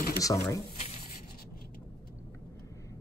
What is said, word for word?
Look at the summary.